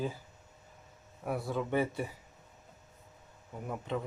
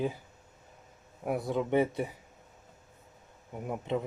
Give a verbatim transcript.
зробити направляти